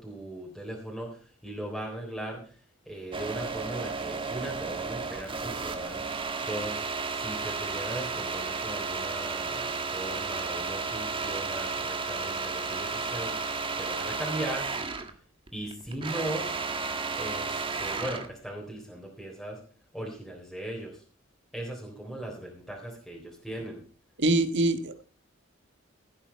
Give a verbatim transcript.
tu teléfono y lo va a arreglar eh, de una forma en la que una te lo van a entregar funcional, dos, si te te llega a descomponer con alguna forma o no funciona correctamente lo que ellos hicieron, te lo van a cambiar. Y si no, este, bueno, están utilizando piezas originales de ellos. Esas son como las ventajas que ellos tienen. Y, y